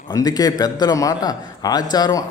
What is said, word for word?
అందుకే పెద్దల మాట ఆచారం